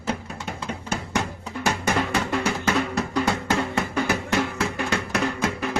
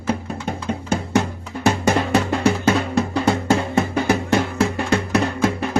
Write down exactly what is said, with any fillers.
(no speech)